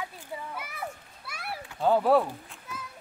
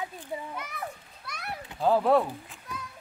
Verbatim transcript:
Ờ bố.